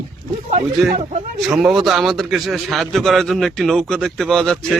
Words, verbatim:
ওই যে সম্ভবত আমাদেরকে সাহায্য করার জন্য একটি নৌকা দেখতে পাওয়া যাচ্ছে।